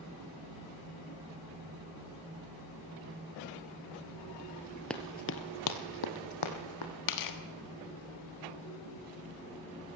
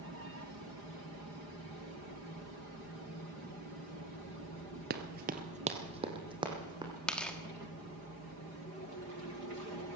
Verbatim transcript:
(no speech)